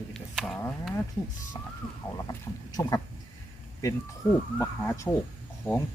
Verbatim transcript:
สาธุสาธุเอาละครับท่านผู้ชมครับเป็นทูปมหาโชคของ